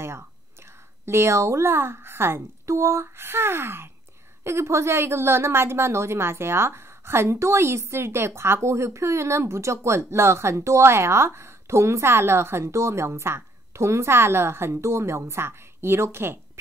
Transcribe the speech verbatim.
요.流了很多汗. 여기 보세요. 이거 러는 마지막 넣지 마세요. 很多 있을 때 과거형 표현은 무조건 了很多예요. 동사 了很多 명사, 동사 了很多 명사 이렇게